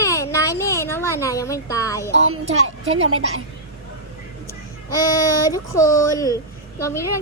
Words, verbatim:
แน่นายแน่นะว่านายยังไม่ตายอ๋อใช่ฉันยังไม่ตายเออทุกคนเรามีเรื่อง